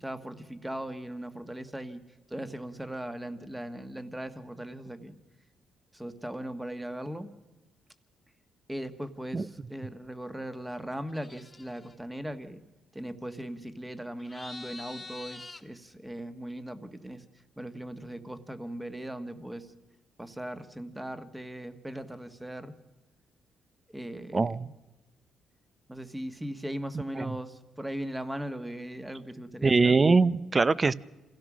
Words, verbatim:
ya fortificado y en una fortaleza, y todavía se conserva la, la, la entrada de esa fortaleza, o sea que eso está bueno para ir a verlo. Eh, después puedes eh, recorrer la Rambla, que es la costanera, que tenés, puedes ir en bicicleta, caminando, en auto, es, es eh, muy linda porque tenés varios kilómetros de costa con vereda donde puedes pasar, sentarte, ver el atardecer. Eh, oh. No sé si, si, si ahí más o menos por ahí viene la mano lo que, algo que te gustaría Sí, saber. claro que